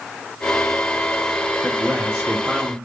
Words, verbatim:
Kedua hasil paham